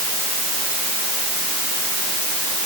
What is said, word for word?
(no speech)